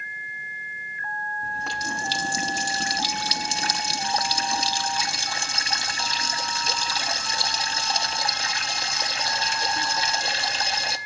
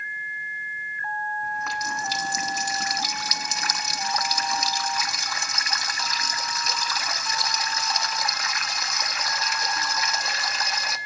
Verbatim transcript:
(no speech)